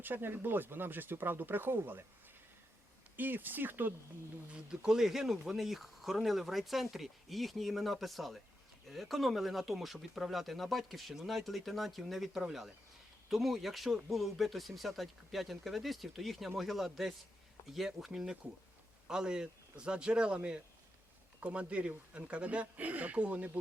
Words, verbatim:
червня відбулось, бо нам же цю правду приховували. І всі, хто коли гинув, вони їх хоронили в райцентрі і їхні імена писали. Економили на тому, щоб відправляти на батьківщину, навіть лейтенантів не відправляли. Тому, якщо було вбито сімдесят п'ять ен ка ве дистів, то їхня могила десь є у Хмільнику. Але за джерелами командирів ен ка ве де такого не було.